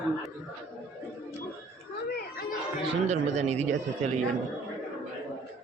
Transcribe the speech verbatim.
સુંદર મજાની રીજા છે ચલી એની